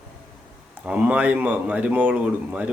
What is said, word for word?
അമ്മായിമ്മ മരുമകളോടും മരു